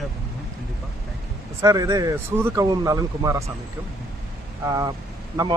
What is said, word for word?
sir, இது சூதுக்கவும் நலன் குமாரசாமிக்கும் நம்ம